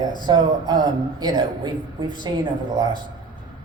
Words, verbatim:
Yeah, so, um, you know, we've, we've seen over the last